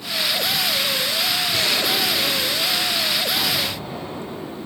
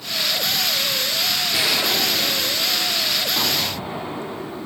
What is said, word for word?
(no speech)